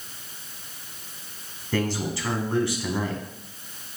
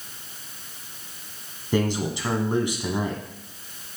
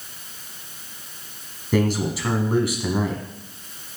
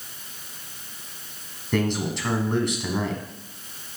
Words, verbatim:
Things will turn loose tonight.